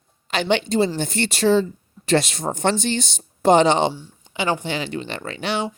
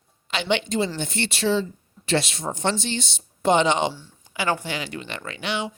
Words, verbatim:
I might do it in the future just for funsies, but um, I don't plan on doing that right now.